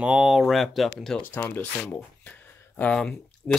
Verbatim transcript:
all wrapped up until it's time to assemble. Um, this